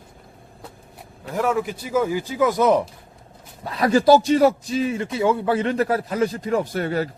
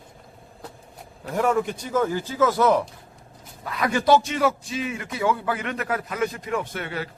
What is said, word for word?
헤라 이렇게 찍어, 이렇게 찍어서 막 이렇게 떡지덕지 이렇게 여기 막 이런 데까지 바르실 필요 없어요. 그냥